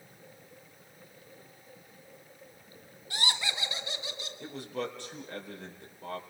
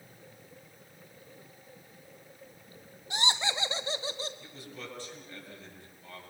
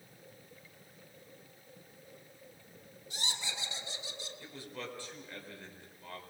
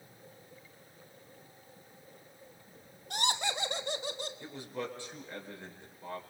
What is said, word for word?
It was but too evident that Bob